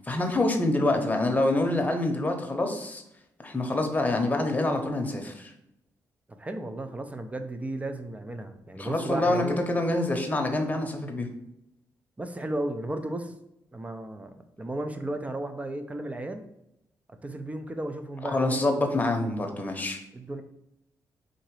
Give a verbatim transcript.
فاحنا نحوش من دلوقتي بقى، يعني لو نقول للعيال من دلوقتي خلاص، احنا خلاص بقى يعني بعد العيد على طول هنسافر. طب حلو والله، خلاص انا بجد دي لازم نعملها يعني. بص خلاص بقى والله، احنا وانا كده ايه، كده مجهز عشرين على جنب يعني اسافر بيهم. بس حلو قوي. انا برضو بص، لما لما هو امشي دلوقتي هروح بقى ايه اكلم العيال، اتصل بيهم كده واشوفهم بقى خلاص ايه ظبط معاهم برضو، ماشي. الدنيا.